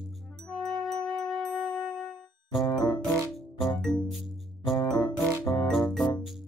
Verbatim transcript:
(no speech)